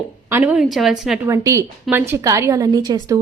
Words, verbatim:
అనుభవించవలసినటువంటి మంచి కార్యాలన్నీ చేస్తూ